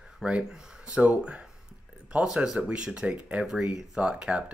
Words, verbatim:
right? So Paul says that we should take every thought captive